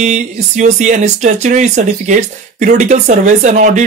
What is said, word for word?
C O C and statutory certificates, periodical surveys and audit